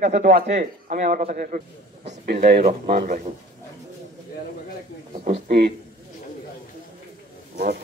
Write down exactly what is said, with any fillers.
কাছে দোয়া আছে। আমি আমার কথা শেষ করছি। বিসমিল্লাহির রহমানির রহিম। উপস্থিত